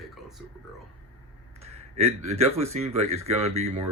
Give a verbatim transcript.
take on Supergirl. It, it definitely seems like it's gonna be more